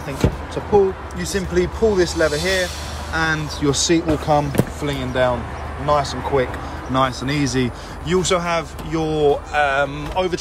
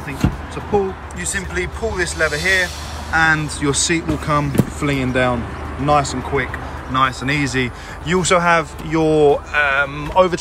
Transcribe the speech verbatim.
To pull, you simply pull this lever here and your seat will come flinging down nice and quick, nice and easy. You also have your um, over